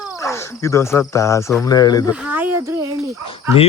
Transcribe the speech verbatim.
ಇದು ಹೊಸ ಸೊಮ್ನೆ ಹೇಳಿದ್ದು. ಹಾಯ್ ಆದ್ರೂ ಹೇಳಿ.